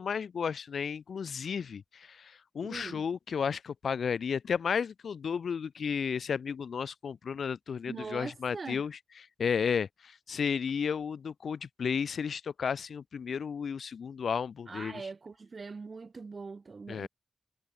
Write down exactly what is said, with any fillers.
mais gosto, né, inclusive, um Hum. show que eu acho que eu pagaria até mais do que o dobro do que esse amigo nosso comprou na turnê do Jorge Nossa. Mateus é, é, seria o do Coldplay, se eles tocassem o primeiro e o segundo álbum Ah, deles. é, Coldplay é muito bom É. também.